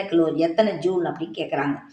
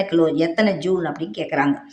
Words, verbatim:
Kilo எத்தனை joule அப்படின்னு கேட்குறாங்க.